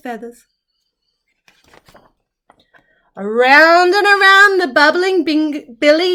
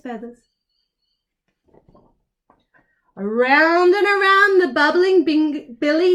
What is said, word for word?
feathers. Around and around the bubbling bing- billy